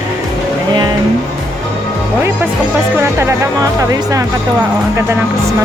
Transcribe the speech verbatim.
Ayan. Uy, Paskong Pasko na talaga mga ka-babes. Nakakatuwa. Oh, ang ganda ng Christmas